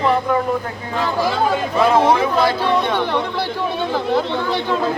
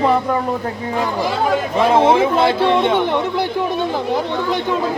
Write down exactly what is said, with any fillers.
മാത്രമേ ഉള്ളൂ ചെക്കിങ്. ഒരു ഫ്ലൈറ്റ് ഓടുന്നില്ല, ഒരു ഫ്ലൈറ്റ് ഓടുന്നില്ല, വേറെ ഒരു ഫ്ലൈറ്റ് ഓടുന്നില്ല.